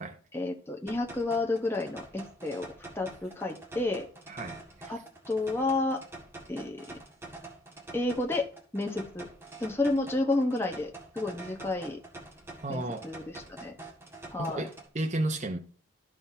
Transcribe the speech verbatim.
はい。えっと、にひゃくワードぐらいのエッセイをふたつ書いて、はい。あとは、えー、英語で面接。でもそれもじゅうごふんぐらいですごい短い面接でしたね。はい。英検の試験